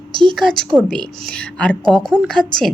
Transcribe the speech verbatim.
কি কাজ করবে আর কখন খাচ্ছেন